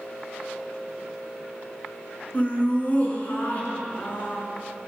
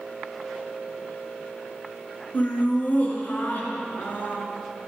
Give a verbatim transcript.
Aduh, ah.